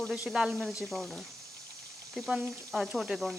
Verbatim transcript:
थोडीशी लाल मिरची पावडर ती पण छोटे दोन